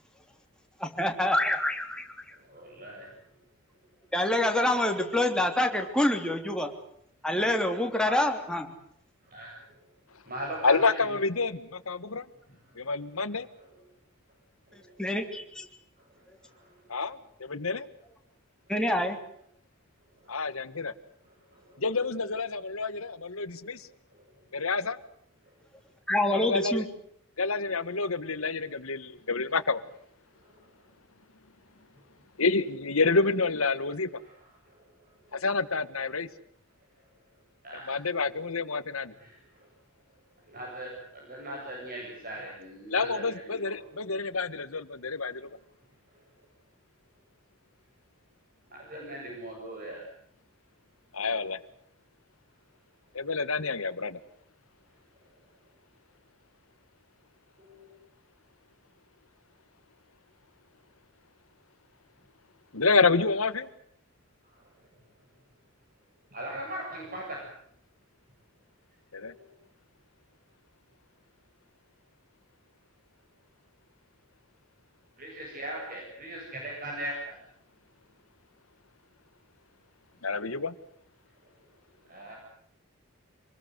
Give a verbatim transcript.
Kaya kasi naman deploy na sa akin kulo yung juga. Alelo bukra na. Al-mahkama bidin, mahkama bukra. Yung Monday. Nene. Ha? Yung nene? Nene ay. Ah, jangan kira. Jangan jabus nasalah sama lo aja lah, sama lo dismiss. Dari asa. Ah, lo dismiss. Kalau aja sama lo gablil aja, gablil, gablil mahkama. يجي يجربوا منه الوظيفة حسنا بتاعت نائب رئيس بعد ما كانوا زي مواطنات لا مو بس بس بس دارين يبهدل الزول بس دارين يبهدلوا هذا من الموضوع أي والله يبغى لداني يا برادر Bila ada baju apa sih? Alamak, tempatnya. Jadi, Riset siapa? Riset kerana ni. Ada baju apa?